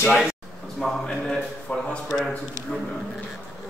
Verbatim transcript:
Sonst mach am Ende voll Haarspray und zu viel Blut.